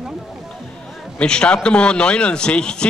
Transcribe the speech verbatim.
Mit Startnummer neunundsechzig